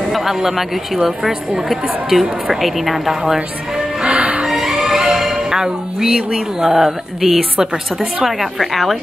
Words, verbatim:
Oh, I love my Gucci loafers. Look at this dupe for eighty-nine dollars. I really love these slippers. So this is what I got for Alex.